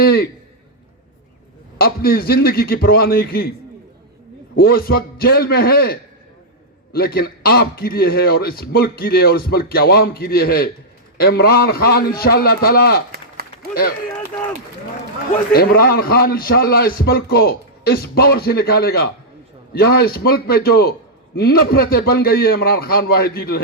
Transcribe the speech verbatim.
अपनी जिंदगी की परवाह नहीं की। वो इस वक्त जेल में है, लेकिन आपके लिए है और इस मुल्क के लिए और इस मुल्क के अवाम के लिए है। इमरान खान इंशाअल्लाह ताला इमरान खान इंशाअल्लाह इस मुल्क को इस बवर से निकालेगा। यहाँ इस मुल्क में जो नफरतें बन गई है, इमरान खान वाहिद लीडर है।